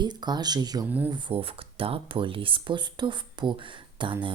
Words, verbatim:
І каже йому вовк: та полізь по стовпу, та не